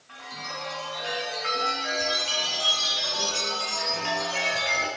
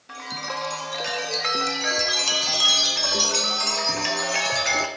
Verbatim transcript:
(no speech)